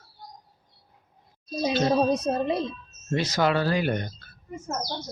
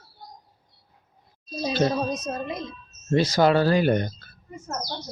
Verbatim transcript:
વીસ વાળો લઈ લો વીસ વાળો લઈ લો એક